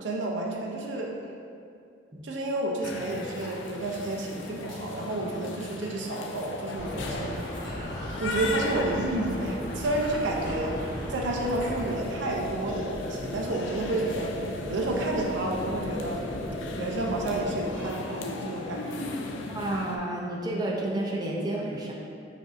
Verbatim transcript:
真的完全就是就是因为我之前也是有段时间情绪不好，然后我觉得就是这只小狗就是我的生命，我觉得它是很意义，虽然就是感觉在它身上赋予了太多的东西，但是我真的会觉得有的时候看着它，我会觉得人生好像也是有盼望的这种感觉。啊，你这个真的是连接很深。